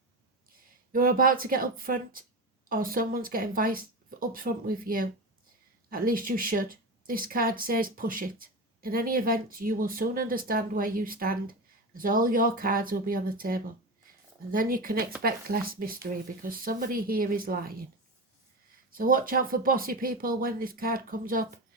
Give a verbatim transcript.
You're about to get up front, or someone's getting vice up front with you. At least you should. This card says push it. In any event, you will soon understand where you stand, as all your cards will be on the table. And then you can expect less mystery, because somebody here is lying. So watch out for bossy people when this card comes up.